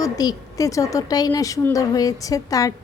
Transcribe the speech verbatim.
দেখতে যতটাই না সুন্দর হয়েছে তার